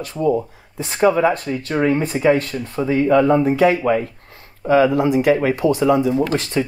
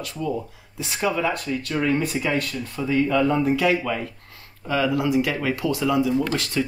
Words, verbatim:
War, discovered actually during mitigation for the uh, London Gateway, uh, the London Gateway Port of London wished to